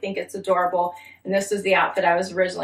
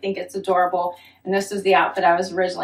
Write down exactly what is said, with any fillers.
think it's adorable. And this is the outfit I was originally